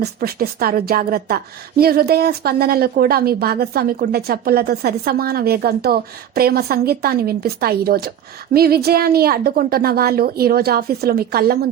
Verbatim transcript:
సృష్టిస్తారు. జాగ్రత్త. మీ హృదయ స్పందనలు కూడా మీ భాగస్వామి గుండె చప్పులతో సరిసమాన వేగంతో ప్రేమ సంగీతాన్ని వినిపిస్తాయి. ఈ రోజు మీ విజయాన్ని అడ్డుకుంటున్న వాళ్ళు ఈ రోజు ఆఫీసులో మీ కళ్ళ ముందు